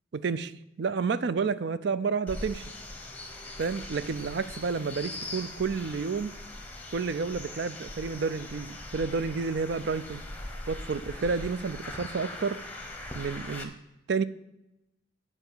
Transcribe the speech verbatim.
وتمشي. لأ عامةً أنا باقول لك لمّا تلعب مرّة واحدة وتمشي، فاهم؟ لكن العكس بقى لمّا باريس تكون كل يوم، كل جولة بتلاعب فريق من الدوري الإنجليزي، فرق الدوري الإنجليزي اللي هي بقى برايتون، واتفورد، الفرق دي مثلًا بتبقى صارفة أكتر من من تاني